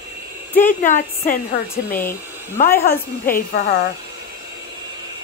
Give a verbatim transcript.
did not send her to me. My husband paid for her.